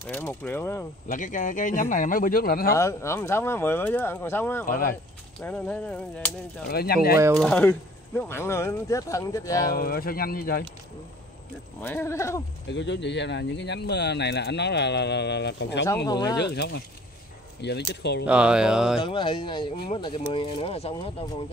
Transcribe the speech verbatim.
Nè, một triệu đó. Là cái cái, cái nhánh này mấy bữa trước là nó sống. Ừ, không sống á, mười bữa trước còn sống á. Rồi rồi. Nè nó thấy nó về đi trời. Rồi nhanh vậy. Luôn. Ừ. Nước mặn rồi nó chết thân chết da. Rồi sao nhanh như vậy? Chết mẹ đâu. Thì cô chú chị xem nè, những cái nhánh này là anh nói là là là, là, là còn, còn sống, mười ngày trước còn sống rồi. Giờ nó chết khô luôn. Trời ơi. Tưởng nó thì mít là mười ngày nữa là xong hết đâu còn.